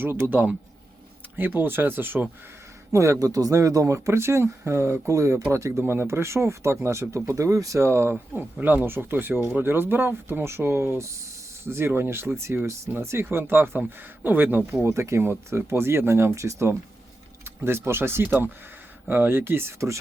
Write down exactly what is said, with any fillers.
додам. І виходить, що ну, якби то з невідомих причин, коли апаратик до мене прийшов, так начебто подивився, ну, глянув, що хтось його вроді розбирав, тому що зірвані шлиці ось на цих винтах, там, ну, видно по таким от, по з'єднанням, чисто десь по шасі, там, якісь втручання.